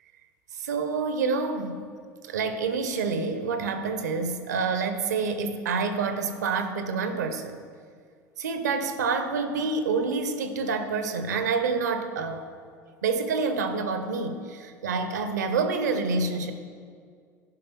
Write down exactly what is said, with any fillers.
So, you know, like initially, what happens is, uh, let's say if I got a spark with one person, see that spark will be only stick to that person, and I will not. Uh, basically, I'm talking about me. Like I've never been in a relationship.